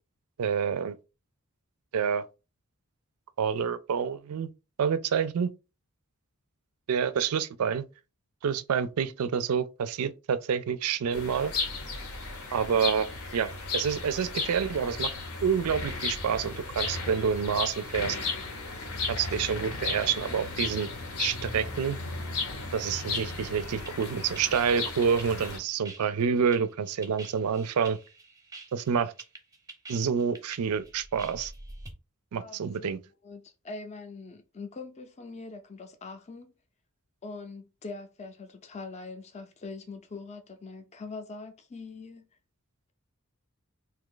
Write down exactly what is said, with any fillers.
äh, der Collarbone, Fragezeichen, der, das Schlüsselbein. Schlüsselbein bricht oder so, passiert tatsächlich schnell mal. Aber ja, es ist, es ist gefährlich, aber es macht unglaublich viel Spaß und du kannst, wenn du in Maßen fährst, kannst du dich schon gut beherrschen. Aber auf diesen Strecken, das ist richtig, richtig cool mit so Steilkurven und dann hast du so ein paar Hügel, du kannst hier langsam anfangen. Das macht so viel Spaß. Macht es unbedingt. Gut. Ey, mein ein Kumpel von mir, der kommt aus Aachen und der fährt halt total leidenschaftlich Motorrad, der hat eine Kawasaki